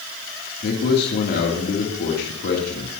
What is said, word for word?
Nicholas went out into the porch to question him.